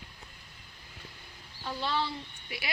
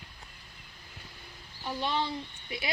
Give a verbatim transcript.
along the edge.